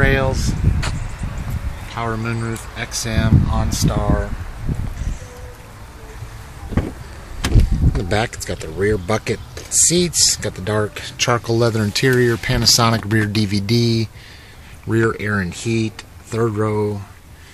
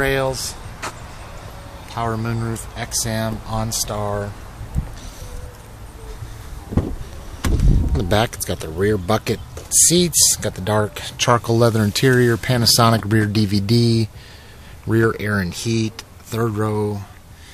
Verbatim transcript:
Rails, Power Moonroof X M OnStar. In the back, it's got the rear bucket seats, got the dark charcoal leather interior, Panasonic rear D V D, rear air and heat, third row